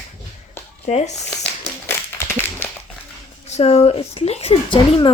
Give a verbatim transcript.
this. So it's like a jelly